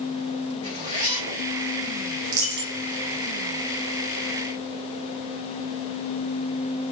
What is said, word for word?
(no speech)